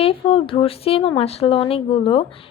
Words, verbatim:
এই ফুল ধরছি না মাশাআল্লাহ অনেকগুলো।